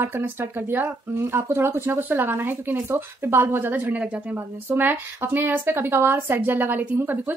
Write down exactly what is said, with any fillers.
Start करना start कर दिया। आपको थोड़ा कुछ ना कुछ तो लगाना है, क्योंकि नहीं तो फिर बाल बहुत ज्यादा झड़ने लग जाते हैं बाद में। सो मैं अपने हेयर्स पे कभी कभार सेट जेल लगा लेती हूँ, कभी कुछ